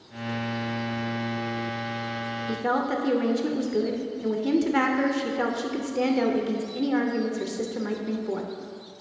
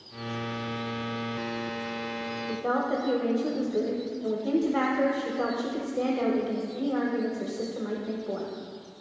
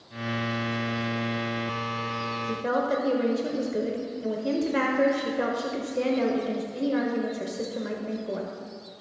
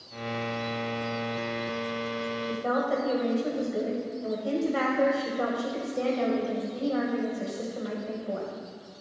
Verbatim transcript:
She felt that the arrangement was good, and with him to back her, she felt she could stand out against any arguments her sister might bring forth.